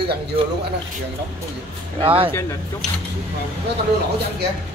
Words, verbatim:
Gần vừa luôn anh ơi, gần đóng mua gì. Rồi. Trên lệch chút. Nó tao đưa lỗi cho anh kìa.